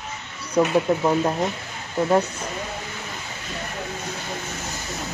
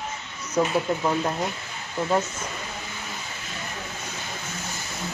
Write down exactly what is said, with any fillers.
सोबत बांधा है। तो बस